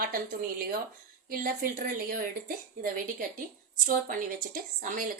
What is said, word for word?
cotton துணியிலையோ இல்லை ஃபில்டர்லையோ எடுத்து இதை வெடிக்கட்டி ஸ்டோர் பண்ணி வச்சுட்டு சமையலுக்கு